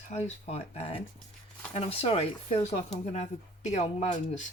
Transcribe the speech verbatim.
hose pipe band. And I'm sorry, it feels like I'm going to have a big old moan this